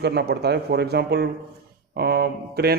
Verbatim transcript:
करना पड़ता है। For example crane